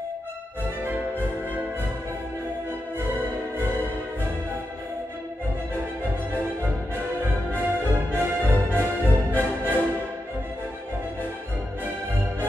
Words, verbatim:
(no speech)